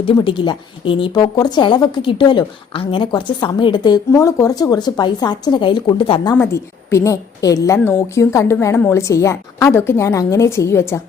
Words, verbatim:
ബുദ്ധിമുട്ടിക്കില്ല. ഇനിയിപ്പോൾ കുറച്ച് ഇളവൊക്കെ കിട്ടുമല്ലോ. അങ്ങനെ കുറച്ച് സമയം എടുത്ത് മോള് കുറച്ച് കുറച്ച് പൈസ അച്ഛൻ്റെ കയ്യിൽ കൊണ്ടു തന്നാൽ മതി. പിന്നെ എല്ലാം നോക്കിയും കണ്ടും വേണം മോള് ചെയ്യാൻ. അതൊക്കെ ഞാൻ അങ്ങനെ ചെയ്യൂ അച്ഛാ.